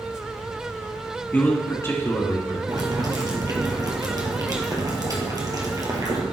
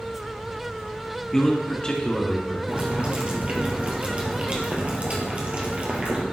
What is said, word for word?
You look particularly pretty.